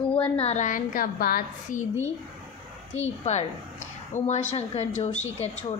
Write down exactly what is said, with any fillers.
कुंवर नारायण का बात सीधी थी, पर उमाशंकर जोशी का छोटा